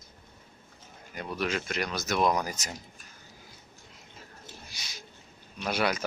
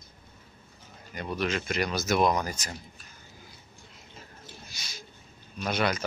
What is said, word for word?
Я був дуже приємно здивований цим. На жаль,